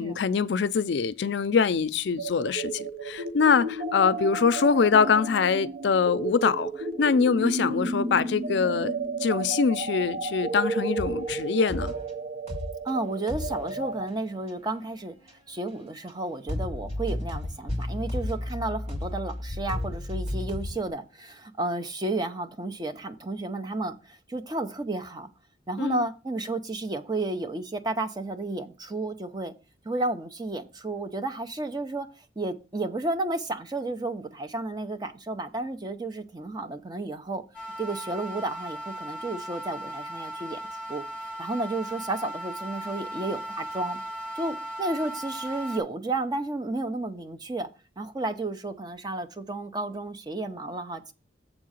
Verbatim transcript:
肯定不是自己真正愿意去做的事情。那，呃，比如说说回到刚才的舞蹈，那你有没有想过说把这个这种兴趣去当成一种职业呢？嗯，我觉得小的时候可能那时候就刚开始学舞的时候，我觉得我会有那样的想法。因为就是说看到了很多的老师呀，或者说一些优秀的，呃，学员哈，同学，他们同学们他们就是跳得特别好。然后嗯。呢，那个时候其实也会有一些大大小小的演出，就会就会让我们去演出。我觉得还是就是说也也不是说那么享受，就是说舞台上的那个感受吧，但是觉得就是挺好的。可能以后这个学了舞蹈哈，以后可能就是说在舞台上要去演出。然后呢，就是说小小的时候，其实那时候也也有化妆，就那个时候其实有这样，但是没有那么明确。然后后来就是说可能上了初中、高中，学业忙了哈，